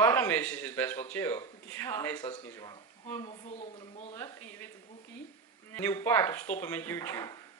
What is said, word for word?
warm is, is het best wel chill. Ja. Meestal is het niet zo warm. Helemaal vol onder de modder in je witte broekie. Nee. Nieuw paard of stoppen met YouTube?